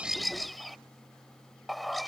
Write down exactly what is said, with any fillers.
(no speech)